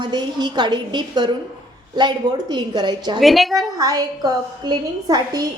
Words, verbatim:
मध्ये ही काडी डीप करून लाईट बोर्ड क्लीन करायची आहे. व्हिनेगर हा एक क्लिनिंग साठी